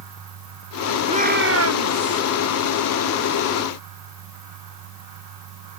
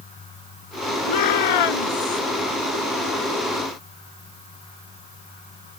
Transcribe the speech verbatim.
(no speech)